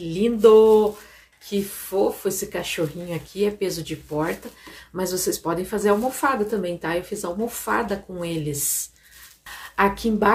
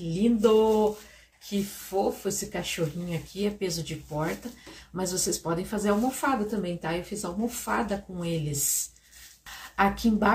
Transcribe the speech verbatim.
Lindo! Que fofo esse cachorrinho aqui, é peso de porta, mas vocês podem fazer almofada também, tá? Eu fiz almofada com eles. Aqui embaixo